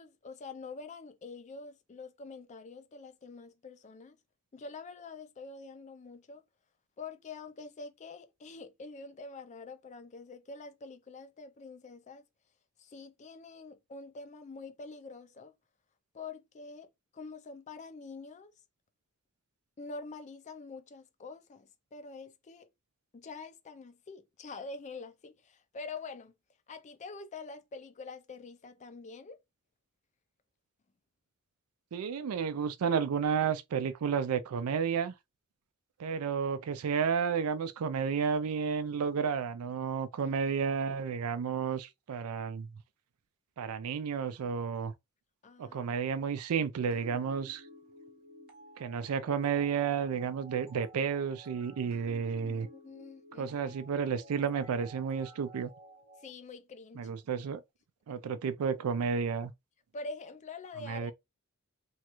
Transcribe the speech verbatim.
O sea, no verán ellos los comentarios de las demás personas. Yo la verdad estoy odiando mucho porque aunque sé que es un tema raro, pero aunque sé que las películas de princesas sí tienen un tema muy peligroso porque como son para niños, normalizan muchas cosas, pero es que ya están así, ya déjenla así. Pero bueno, ¿a ti te gustan las películas de risa también? Sí, me gustan algunas películas de comedia, pero que sea, digamos, comedia bien lograda, no comedia, digamos, para, para niños o, o Ah, comedia muy simple, digamos, que no sea comedia, digamos, de, de pedos y, y de mm, cosas así por el estilo, me parece muy estúpido. sí, muy Me cringe. gusta eso, otro tipo de comedia, Por ejemplo, la de comedia. Aladdin.